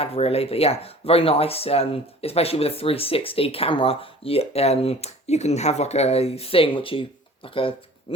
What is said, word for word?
really, but yeah, very nice, um, especially with a three sixty camera. You, um, you can have like a thing which you, like a